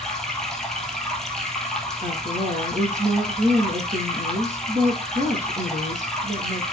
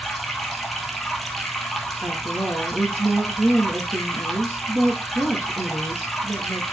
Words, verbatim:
After all, if not him it is, but what it is that makes